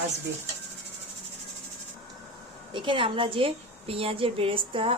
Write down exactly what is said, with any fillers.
আসবে। এখানে আমরা যে পেঁয়াজের বেরেস্তা